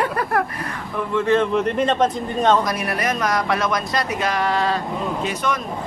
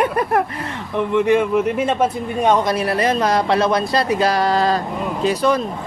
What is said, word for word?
Oh, buti, buti. May napansin din nga ako kanina na yun, mapalawan siya, tiga Quezon.